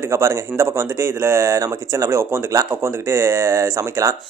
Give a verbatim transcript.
இங்க பாருங்க இந்த பக்கம் வந்துட்டு இதுல நம்ம கிச்சன்ல அப்படியே உட்காந்துக்கலாம் உட்காந்துக்கிட்டு சமைக்கலாம்